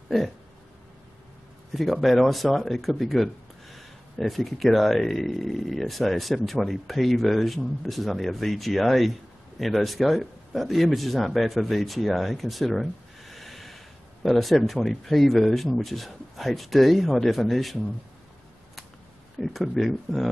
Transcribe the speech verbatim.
Yeah. If you've got bad eyesight, it could be good. If you could get a, say, a seven twenty p version, this is only a V G A endoscope, but the images aren't bad for V G A considering. But a seven twenty p version, which is H D, high definition, it could be uh,